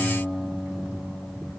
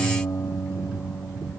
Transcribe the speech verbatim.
(no speech)